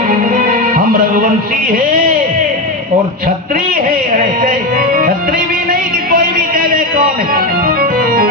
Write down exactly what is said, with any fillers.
हम रघुवंशी है और क्षत्रिय है, ऐसे क्षत्रिय भी नहीं कि कोई भी कहे कौन है।